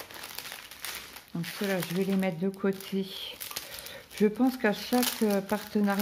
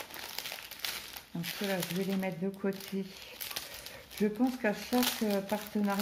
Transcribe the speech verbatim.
Donc ceux-là, je vais les mettre de côté. Je pense qu'à chaque partenariat,